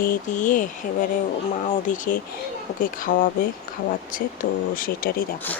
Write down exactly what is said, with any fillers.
দিয়ে দিয়ে এবারে মা ওদিকে ওকে খাওয়াবে, খাওয়াচ্ছে, তো সেটারই দেখা।